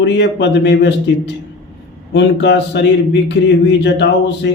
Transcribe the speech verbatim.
सूर्य पद में वे स्थित थे। उनका शरीर बिखरी हुई जटाओं से